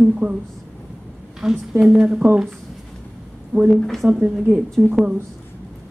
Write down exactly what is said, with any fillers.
too close. I'm standing at a post, waiting for something to get too close.